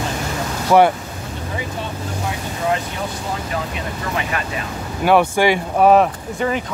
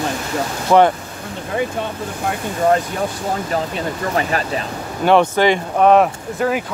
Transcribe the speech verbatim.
What? From the very top of the parking garage, yell Sloan Duncan and throw my hat down. No, say, uh, is there any